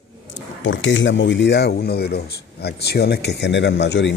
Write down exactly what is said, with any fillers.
¿Por qué es la movilidad una de las acciones que generan mayor impacto